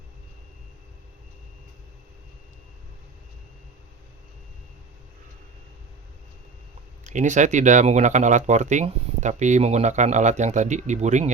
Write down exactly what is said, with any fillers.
Ini saya tidak menggunakan alat porting, tapi menggunakan alat yang tadi diburing ya.